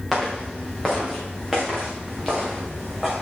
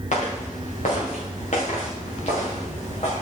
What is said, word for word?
(no speech)